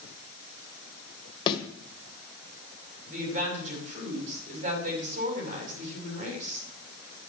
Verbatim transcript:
The advantage of proofs is that they disorganize the human race.